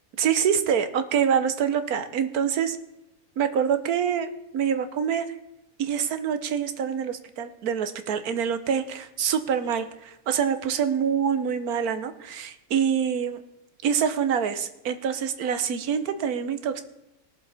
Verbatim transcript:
Sí existe. Ok, va, no estoy loca. Entonces, me acuerdo que me llevó a comer y esa noche yo estaba en el hospital, del hospital, en el hotel, súper mal. O sea, me puse muy, muy mala, ¿no? Y, y esa fue una vez. Entonces, la siguiente también me intox-